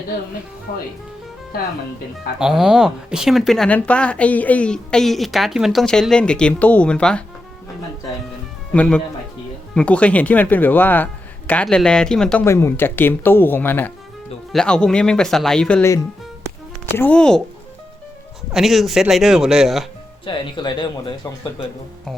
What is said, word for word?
เดอร์ไม่ค่อยถ้ามันเป็นการ์ดอ๋อไอ้เชี่ยมันเป็นอันนั้นปะไอ้ไอ้ไอ้ไอ้การ์ดที่มันต้องใช้เล่นกับเกมตู้มันปะไม่มั่นใจมันมันมันเหมือนกูเคยเห็นที่มันเป็นแบบว่าการ์ดแร่ๆที่มันต้องไปหมุนจากเกมตู้ของมันอะแล้วเอาพวกนี้แม่งไปสไลด์เพื่อเล่นเจ้าอันนี้คือเซตไรเดอร์หมดเลยเหรอใช่อันนี้คือไรเดอร์หมดเลยลองเปิดๆดูอ๋อ